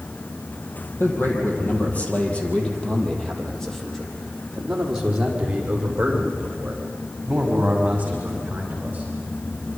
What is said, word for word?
How great were the number of slaves who waited upon the inhabitants of Phutra, but none of us was apt to be overburdened with work, nor were our masters unkind to us.